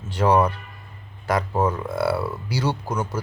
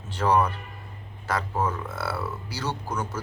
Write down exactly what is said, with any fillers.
জ্বর, তারপর বিরূপ কোনো